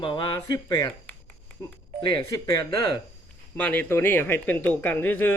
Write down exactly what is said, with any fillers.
บอกว่าสิบแปดเลขสิบแปดเด้อบ้านนี้ตัวนี้ให้เป็นตัวกันซื่อ